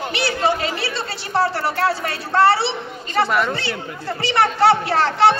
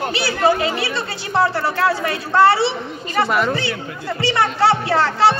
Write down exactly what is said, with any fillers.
Mirko e Mirko che ci portano Kazuma e Jubaru, il nostro prim prima coppia, coppia